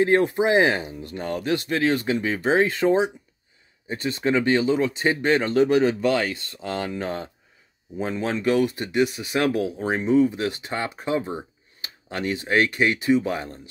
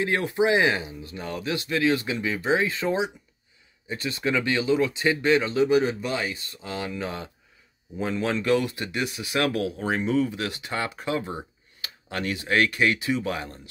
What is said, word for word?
Radio friends, now this video is going to be very short. It's just going to be a little tidbit, a little bit of advice on uh, when one goes to disassemble or remove this top cover on these A K tube islands.